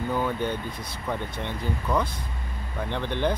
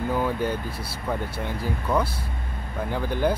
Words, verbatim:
know that this is quite a challenging course, but nevertheless